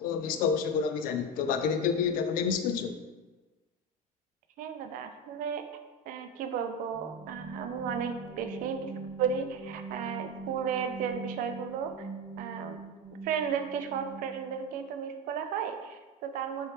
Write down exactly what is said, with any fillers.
তো মিস তো অবশ্যই করো আমি জানি, তো বাকিদেরকেও কি তেমনটাই মিস করছো? হ্যাঁ দাদা, আসলে আহ, কি বলবো, আহ, আমি অনেক বেশি মিস করি আহ, স্কুলের যে বিষয়গুলো। ফ্রেন্ডদেরকে, সব ফ্রেন্ডদেরকেই তো মিস করা হয়, তো তার মধ্যে